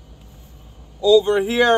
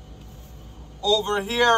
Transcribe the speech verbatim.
Over here